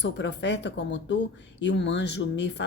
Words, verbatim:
sou profeta como tu, e um anjo me